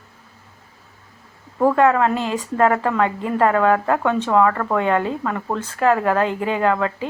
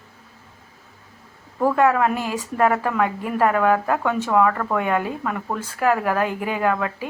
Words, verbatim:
ఉప్పు కారం అన్నీ వేసిన తర్వాత మగ్గిన తర్వాత కొంచెం వాటర్ పోయాలి. మన పులుసు కాదు కదా, ఎగిరే కాబట్టి